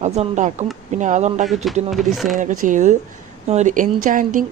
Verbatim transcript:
അതുണ്ടാക്കും. പിന്നെ അതുണ്ടാക്കി ചുറ്റും നമുക്ക് ഡിസൈനൊക്കെ ചെയ്ത് ഒരു എൻചാൻറ്റിങ്